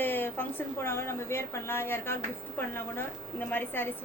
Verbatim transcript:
function போனால் கூட நம்ம வேர் பண்ணலாம், யாருக்காவது கிஃப்ட் பண்ணலாம் கூட இந்த மாதிரி சாரீஸ்